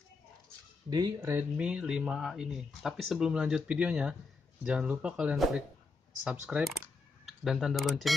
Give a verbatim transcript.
di Redmi lima A ini. Tapi sebelum lanjut videonya, jangan lupa kalian klik subscribe dan tanda lonceng